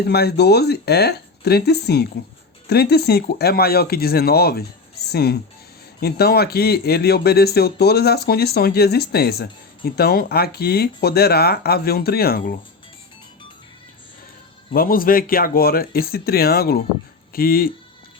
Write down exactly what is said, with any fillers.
mais doze é trinta e cinco. trinta e cinco é maior que dezenove? Sim. Então aqui ele obedeceu todas as condições de existência. Então aqui poderá haver um triângulo. Vamos ver aqui agora esse triângulo que